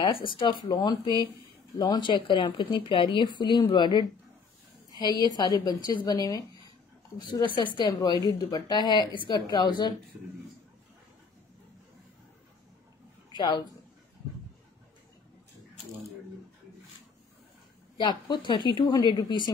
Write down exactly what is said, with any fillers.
Stuff lawn पे, lawn check करें आप कितनी प्यारी है, फुली एम्ब्रॉयडर्ड है, ये सारे बंचेस बने हुए, खूबसूरत सा इसका एम्ब्रॉयडर्ड दुपट्टा है। इसका ट्राउजर ट्राउजर आपको थर्टी टू हंड्रेड रुपीज